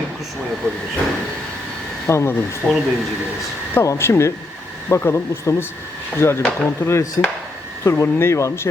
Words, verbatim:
kusma yapabilir. Anladım usta. Onu da inceleyeceğiz. Tamam, şimdi bakalım ustamız güzelce bir kontrol etsin. Turbonun neyi varmış?